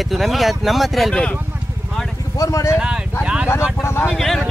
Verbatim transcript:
ನಮಗೆ ನಮ್ಮ ಹತ್ರ ಹೇಳ್ಬೇಡಿ.